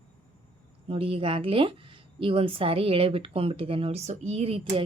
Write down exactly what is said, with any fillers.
ನೋಡಿ ಈಗಾಗಲೇ ಈ ಒಂದು ಸಾರಿ ಎಳೆ ಬಿಟ್ಕೊಂಡ್ಬಿಟ್ಟಿದೆ ನೋಡಿ. ಸೊ ಈ ರೀತಿಯಾಗಿ